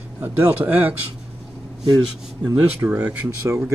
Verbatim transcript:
Uh, delta x is in this direction, so we're